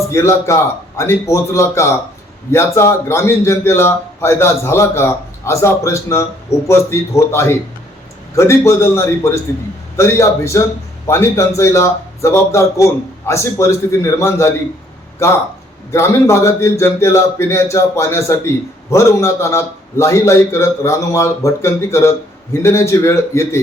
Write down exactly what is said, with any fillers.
गेला का आणि पोहोचला का, याचा ग्रामीण जनतेला फायदा झाला का, असा प्रश्न उपस्थित होत आहे. कधी बदलणार ही परिस्थिती? तरी या भीषण पाणी टंचाईला जबाबदार कोण, अशी परिस्थिती निर्माण झाली का? ग्रामीण भागातील जनतेला पिण्याच्या पाण्यासाठी भर उन्हातान्हात लाही लाही करत रानोमाळ भटकंती करत हिंडण्याची वेळ येते.